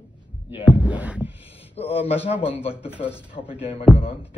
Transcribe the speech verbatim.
Yeah, yeah. Uh, imagine how I won like the first proper game I got on.